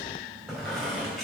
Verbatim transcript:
(no speech)